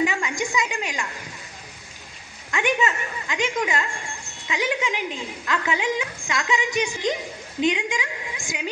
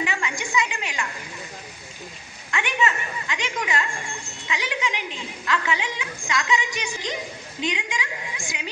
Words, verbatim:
మంచి సాయడం ఎలా? అదేగా అదే కూడా కళలు కనండి, ఆ కళలను సాకారం చేసి నిరంతరం శ్రమి